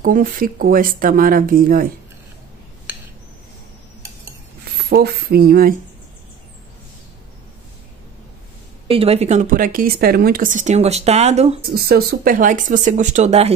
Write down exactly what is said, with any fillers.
Como ficou esta maravilha, olha. Fofinho, olha. O vídeo vai ficando por aqui. Espero muito que vocês tenham gostado. O seu super like se você gostou da